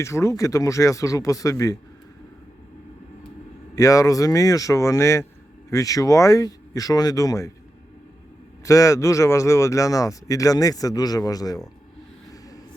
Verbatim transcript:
в руки, тому що я сужу по собі. Я розумію, що вони відчувають і що вони думають. Це дуже важливо для нас. І для них це дуже важливо.